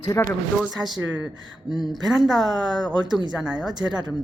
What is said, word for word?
제라름도 사실 음, 베란다 월동이잖아요. 제라름